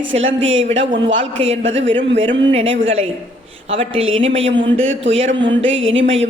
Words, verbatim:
சிலந்தியை விட உன் வாழ்க்கை என்பது வெறும் வெறும் நினைவுகளை. அவற்றில் இனிமையும் உண்டு, துயரும் உண்டு, இனிமையும்